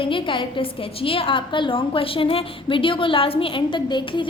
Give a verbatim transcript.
Character sketch, ये आपका long question है, वीडियो को लाजमी एंड तक देख लीजिए।